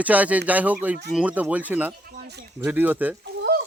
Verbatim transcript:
আছে, যাই হোক ওই মুহূর্তে বলছি না ভিডিওতে।